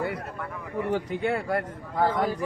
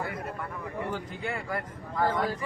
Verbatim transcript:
পূর্ব থেকে